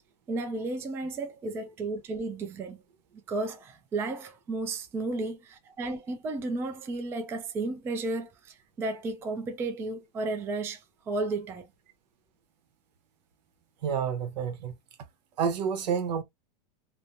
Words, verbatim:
In a village mindset is a totally different because life moves smoothly and people do not feel like a same pressure that the competitive or a rush all the time. Yeah, definitely. As you were saying,